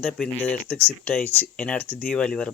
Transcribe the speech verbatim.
இந்த இப்போ இந்த இடத்துக்கு ஷிஃப்ட் ஆயிடுச்சு. ஏன்னா அடுத்து தீபாவளி வர